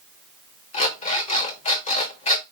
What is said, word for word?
(no speech)